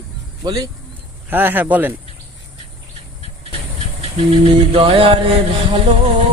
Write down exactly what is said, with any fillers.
বলি? হ্যাঁ হ্যাঁ বলেন। দয়ারে ভালো